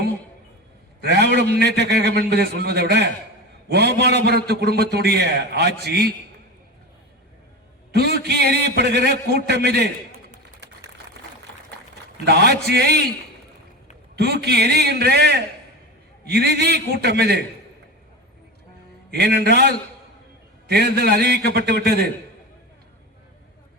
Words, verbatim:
திராவிட முன்னேற்ற கழகம் என்பதை சொல்வதை விட கோபாலபுரத்து குடும்பத்துடைய ஆட்சி தூக்கி எறியப்படுகிற கூட்டம் இது. இந்த ஆட்சியை தூக்கி எறிகின்ற இறுதி கூட்டம் இது. ஏனென்றால் தேர்தல் அறிவிக்கப்பட்டு விட்டது.